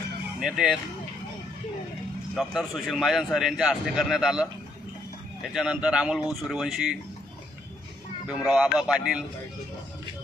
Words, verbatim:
नेते doctor Sushil Mahajan sir यांच्या हस्ते करण्यात आलं। त्याच्यानंतर अमोल भाऊ सूर्यवंशी, भीमराव आबा पाटील,